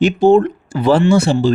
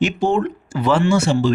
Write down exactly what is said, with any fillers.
ഇപ്പോൾ വന്ന് സംഭവിക്കുന്നത്